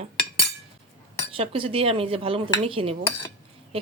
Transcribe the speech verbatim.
সব কিছু দিয়ে আমি যে ভালো মতো মেখে নেব।